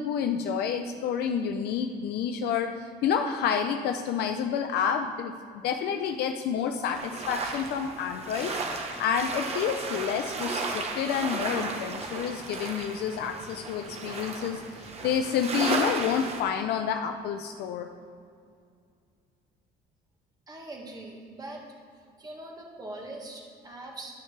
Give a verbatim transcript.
who enjoy exploring unique, niche, or you know, highly customizable app def- definitely gets more satisfaction from Android, and it feels less restricted and more adventurous, giving users access to experiences they simply you know won't find on the Apple Store. I agree, but you know, the polished apps